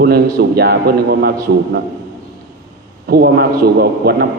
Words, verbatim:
ผู้หนึ่งสูบยาผู้หนึ่งว่ามากสูบเนาะผู้ว่ามากสูบเอาขวดน้ำ